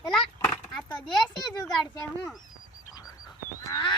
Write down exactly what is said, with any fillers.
એલા આ તો દેશી જુગાડ છે હું